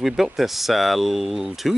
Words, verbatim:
We built this uh, two